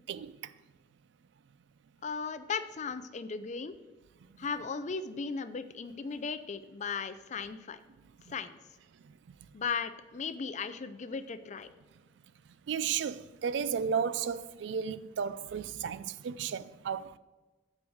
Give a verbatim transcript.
think. Uh, that sounds intriguing. Have always been a bit intimidated by sci-fi, science, but maybe I should give it a try. You should. There is a lots of really thoughtful science fiction out